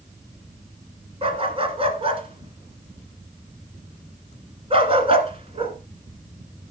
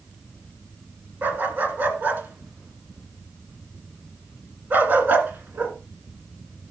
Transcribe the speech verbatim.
(no speech)